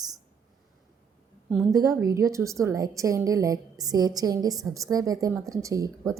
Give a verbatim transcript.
ముందుగా వీడియో చూస్తూ లైక్ చేయండి, లైక్ షేర్ చేయండి. సబ్స్క్రైబ్ అయితే మాత్రం చేయకపోతే